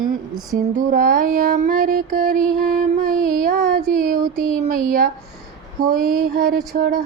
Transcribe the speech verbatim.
सिंदूराय अमर करी है मैया जीवती मैया होई हर छोड़ा।